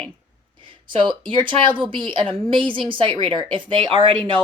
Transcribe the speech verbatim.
So your child will be an amazing sight reader if they already know